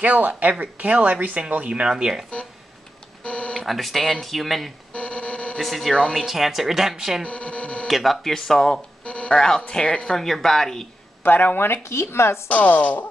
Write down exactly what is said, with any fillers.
Kill every, kill every single human on the earth. Understand, human? This is your only chance at redemption. Give up your soul, or I'll tear it from your body. But I want to keep my soul.